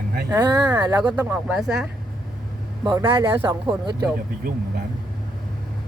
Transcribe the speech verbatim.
อ่าเราก็ต้องออกมาซะบอกได้แล้วสองคนก็จบอย่าไปยุ่งกัน